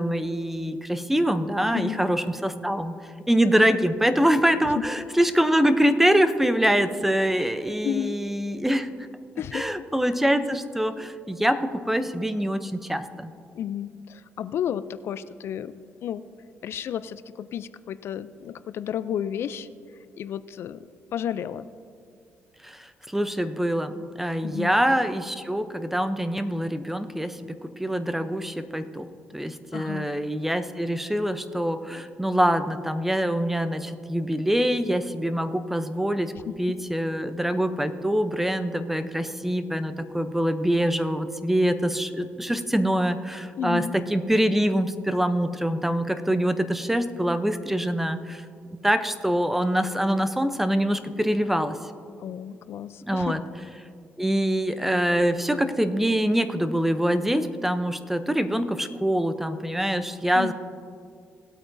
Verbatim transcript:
и красивым, да, и хорошим составом, и недорогим. Поэтому поэтому слишком много критериев появляется, и получается, что я покупаю себе не очень часто. Мгм. А было вот такое, что ты, ну, решила всё-таки купить какой-то ну, какую-то дорогую вещь и вот, э, пожалела? Слушай, было. А, Мгм. я еще, когда у меня не было ребенка, я себе купила дорогущее пальто. То есть, Ага. э, я се решила, что ну ладно, там я у меня, значит, юбилей, я себе могу позволить купить, э, дорогое пальто, брендовое, красивое. Оно такое было бежевого цвета, с ше шерстяное, а, с Мгм. таким переливом, с перламутровым. Там как-то у него вот эта шерсть была выстрижена так, что он на с оно на солнце, оно немножко переливалось. О, класс. Вот. И, э, всё как-то мне некуда было его одеть, потому что то ребенка в школу там, понимаешь, я з Мгм.